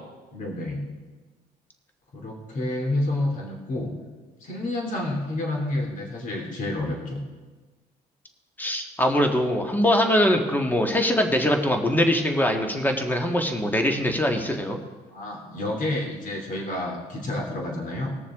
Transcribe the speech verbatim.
네네. 그렇게 해서 다녔고, 생리현상 해결하는 게 근데 사실 제일 어렵죠. 아무래도 한 번 하면은 그럼 뭐 세 시간, 네 시간 동안 못 내리시는 거야? 아니면 중간중간에 한 번씩 뭐 내리시는 시간이 있으세요? 아, 역에 이제 저희가 기차가 들어가잖아요.